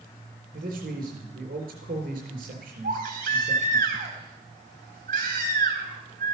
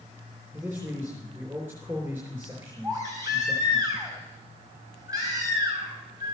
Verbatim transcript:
For this reason, we ought to call these conceptions conceptions.